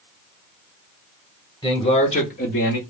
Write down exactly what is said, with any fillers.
Then Gloria took advantage